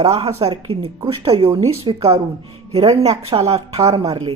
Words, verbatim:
वराहासारखी निकृष्ट योनी स्वीकारून हिरण्याक्षाला ठार मारले.